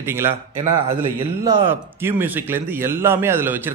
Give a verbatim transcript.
ஏன்னா அதில் எல்லா தீம் மியூசிக்லேருந்து எல்லாமே அதில் வச்சிருக்காங்க.